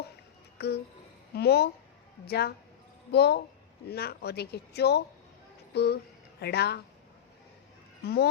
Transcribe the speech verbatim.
क मो जा बो ना और देखिए चो प ड़ा मो